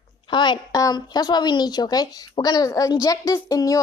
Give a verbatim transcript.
Alright, um, here's what we need you, okay? We're gonna inject this in your